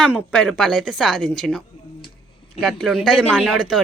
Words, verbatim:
ముప్పై రూపాయలు అయితే సాధించినావు. గట్లుంటుంది మనోడితో.